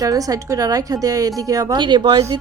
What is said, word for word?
টারে side করে রাখা দেয়। এদিকে আবার কি রে বয়স